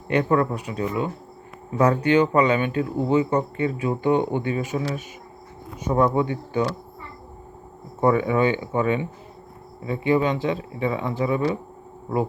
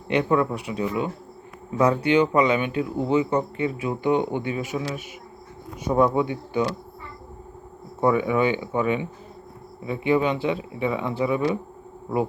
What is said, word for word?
এরপরের প্রশ্নটি হলো, ভারতীয় পার্লামেন্টের উভয় কক্ষের যৌথ অধিবেশনের সভাপতিত্ব করেন, এটা কী হবে আনসার? এটার আনসার হবে লোক